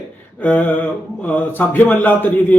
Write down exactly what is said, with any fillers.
സഭ്യമല്ലാത്ത രീതിയിൽ